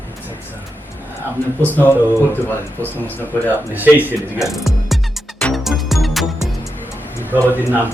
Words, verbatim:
আচ্ছা আচ্ছা, আপনি প্রশ্ন করতে পারেন, প্রশ্ন প্রশ্ন করে আপনি সেই ছেলে জিজ্ঞাসা করতে পারেন। বিপ্লবীর নাম